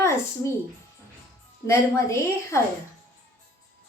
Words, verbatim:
अस्मि नर्मदे हर।